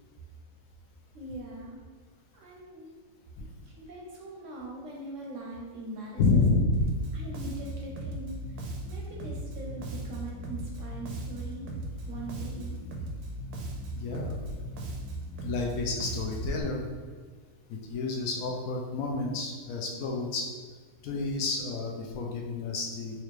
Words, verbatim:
Yeah, and when so now, whenever life embarrasses me, I immediately think maybe this will become an inspiring story one day. Yeah, life is a storyteller. It uses awkward moments as clothes to ease uh, before giving us the